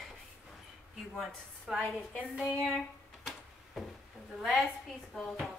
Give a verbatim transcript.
You want to slide it in there. The last piece goes on